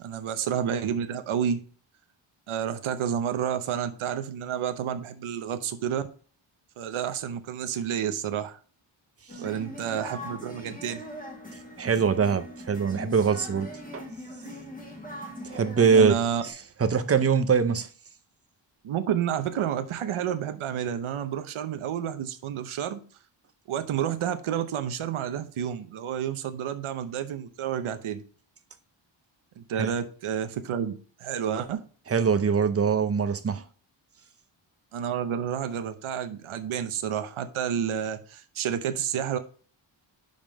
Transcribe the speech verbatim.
انا بقى الصراحه بيعجبني دهب قوي. آه، رحتها كذا مره، فانا انت عارف ان انا بقى طبعا بحب الغطس وكده. فده احسن مكان مناسب ليا الصراحه. ولا انت حابب تروح مكان تاني؟ حلوة دهب، حلوة. أنا بحب الغطس برضه. تحب انا هتروح كام يوم طيب مثلا؟ ممكن على فكره في حاجه حلوه بحب اعملها، ان انا بروح شرم الاول بحجز فندق في شرم. وقت ما اروح دهب كده بطلع من شرم على دهب في يوم، اللي هو يوم صد رد، اعمل دايفنج وكده وارجع تاني. انت ح- لك آه، فكره حلوه ها؟ حلوة دي برضه، اه أول مرة أسمعها. انا أول مرة جربتها جربتها عج- عجباني الصراحه، حتى ال- الشركات السياحه